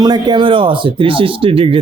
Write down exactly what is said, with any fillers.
সামনে ক্যামেরাও আছে থ্রি সিক্সটি ডিগ্রি